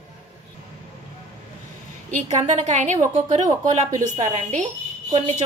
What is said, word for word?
ఈ కందనకాయని ఒక్కొక్కరు ఒక్కోలా పిలుస్తారండి. కొన్ని